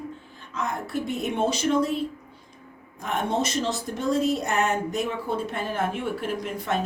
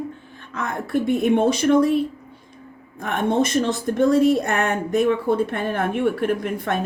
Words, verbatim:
uh, could be emotionally, uh, emotional stability, and they were codependent on you. It could have been financial.